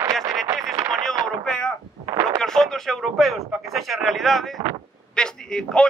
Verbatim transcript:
e as directrices da Unión Europea, lo que os fondos europeos, para que sexa realidade, hoxe